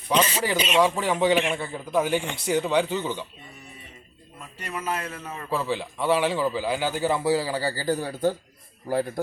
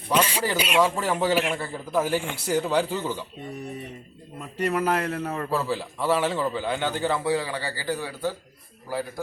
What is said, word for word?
വാർപ്പൊടി എടുത്തിട്ട് വാർപ്പൊടി അമ്പത് കിലോ കണക്കാക്കി എടുത്തിട്ട് അതിലേക്ക് മിക്സ് ചെയ്തിട്ട് വാരി തൂക്കി കൊടുക്കാം. മട്ടി മണ്ണായാലും കുഴപ്പമില്ല, അതാണെങ്കിലും കുഴപ്പമില്ല. അതിനകത്തേക്ക് ഒരു അമ്പത് കിലോ കണക്കാക്കിയിട്ട് ഇത് എടുത്ത് ഫുള്ളായിട്ടിട്ട്